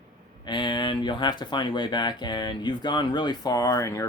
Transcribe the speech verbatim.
and you'll have to find your way back, and you've gone really far and you're